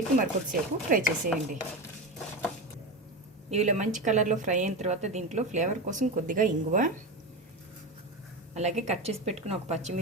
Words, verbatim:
మరి కొద్దిసేపు ఫ్రై చేసేయండి. ఇవిలో మంచి కలర్లో ఫ్రై అయిన తర్వాత దీంట్లో ఫ్లేవర్ కోసం కొద్దిగా ఇంగువ, అలాగే కట్ చేసి పెట్టుకున్న ఒక పచ్చిమిర్చి